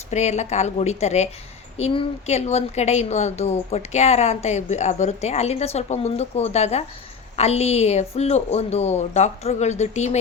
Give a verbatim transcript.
Spray ಎಲ್ಲ ಕಾಲ್ಗೆ ಹೊಡಿತಾರೆ. ಇನ್ನು ಕೆಲವೊಂದು ಕಡೆ ಇನ್ನು ಅದು ಕೊಟ್ಟಿಗೆ ಹಾರ ಅಂತ ಬರುತ್ತೆ, ಅಲ್ಲಿಂದ ಸ್ವಲ್ಪ ಮುಂದಕ್ಕೆ ಹೋದಾಗ ಅಲ್ಲಿ ಫುಲ್ಲು ಒಂದು ಡಾಕ್ಟ್ರುಗಳದ್ದು ಟೀಮೇ